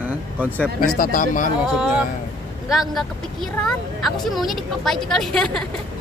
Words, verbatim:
Konsep pesta taman maksudnya. Enggak enggak kepikiran. Aku sih maunya di klub aja kali ya.